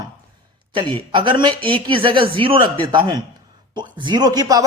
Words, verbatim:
चलिए अगर मैं ए की जगह जीरो रख देता हूं तो जीरो की पावर